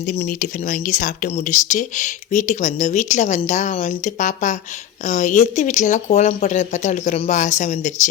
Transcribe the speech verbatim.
வந்து mini tiffin வாங்கி சாப்பிட்டு முடிச்சுட்டு வீட்டுக்கு வந்தோம். வீட்டில் வந்தால் வந்து பாப்பா எத்து வீட்டிலலாம் கோலம் போடுறத பார்த்து அவளுக்கு ரொம்ப ஆசை வந்துடுச்சு.